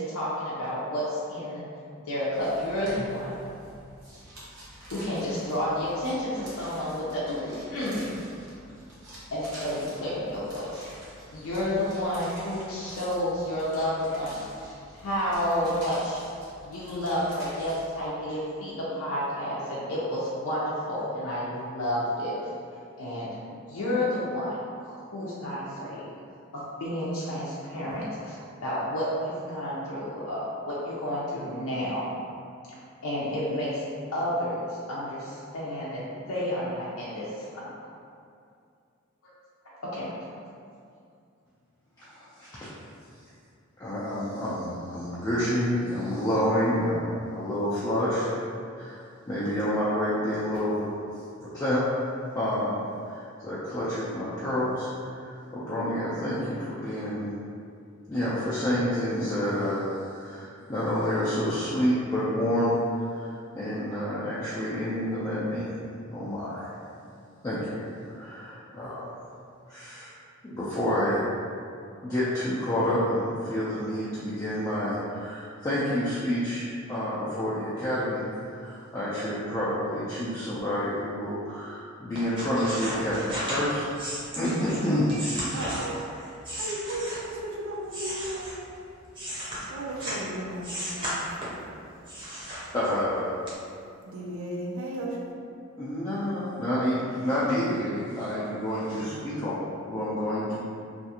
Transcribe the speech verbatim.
talking about what's in their cup. You're the one who can just draw the attention to someone with a as as you play with your voice. You're the one who shows your loved one how much you love her. Yes, I did see the podcast and it was wonderful and I loved it. And you're the one who's not afraid of being transparent about what you've gone through, uh, what you're going through now, and it makes others understand that they are not in this alone. Okay. I, I'm, I'm, I'm gushy, I'm glowing, I'm a little flushed, maybe I might be a little verklempt, um, as I clutch at my pearls. But Bronya, thank you for being, you know, for saying things that uh, not only are so sweet, but warm, and uh, actually implement me. Oh my, thank you. Um, before I get too caught up and feel the need to begin my thank you speech uh, before the Academy, I should probably choose somebody who will be in front of the Academy first. uh, Deviating. Hey, Yoshi. No, not, e- not deviating. I'm going to speak on who I'm going to